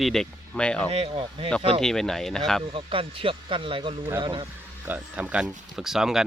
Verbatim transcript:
ที่เด็กไม่ออกนอกพื้นที่ไปไหนนะครับดูเขากั้นเชือกกั้นอะไรก็รู้แล้วนะครับก็ทำการฝึกซ้อมกัน